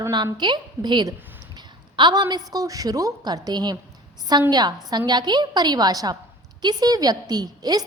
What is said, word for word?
सर्वनाम के भेद। अब हम इसको शुरू करते हैं। संज्ञा, संज्ञा की परिभाषा, किसी व्यक्ति,